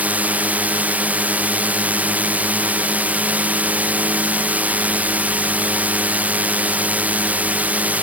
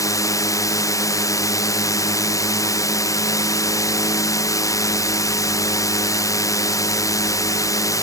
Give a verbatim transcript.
(no speech)